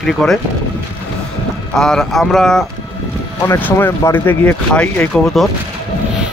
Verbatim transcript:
বিক্রি করে। আর আমরা অনেক সময় বাড়িতে গিয়ে খাই এই কবুতর।